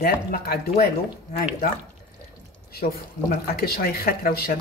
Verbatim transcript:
داب ما قعد والو. ها هكذا شوفوا المرقه كل شويه خاطره والشمس